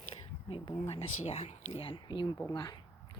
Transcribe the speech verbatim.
May bunga na siya. Yan, yung bunga.